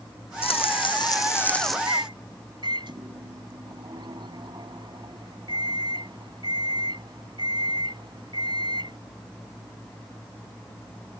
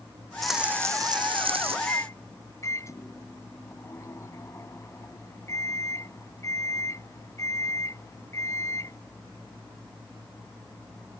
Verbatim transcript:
(no speech)